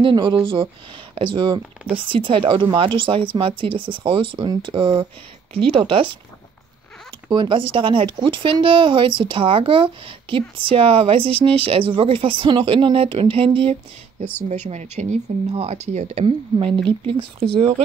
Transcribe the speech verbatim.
oder so. Also das zieht halt automatisch, sage ich jetzt mal, zieht es das raus und äh, gliedert das. Und was ich daran halt gut finde, heutzutage gibt es ja, weiß ich nicht, also wirklich fast nur noch Internet und Handy. Hier ist zum Beispiel meine Jenny von H A T J M, meine Lieblingsfriseurin.